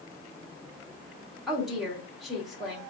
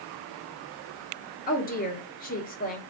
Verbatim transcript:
"Oh, dear!" she exclaimed.